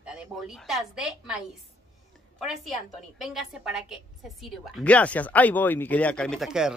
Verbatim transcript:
de bolitas de maíz. Ahora sí, Anthony, véngase para que se sirva. Gracias, ahí voy, mi querida Carmita, qué